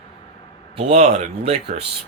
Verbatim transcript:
Blood and liquor